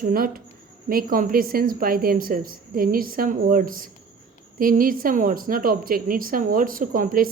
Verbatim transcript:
do not make complete sense by themselves. They need some words. They need some words, not object. Need some words to complete